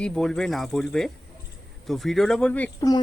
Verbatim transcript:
কি বলবে না বলবে, তো ভিডিওটা বলবে একটু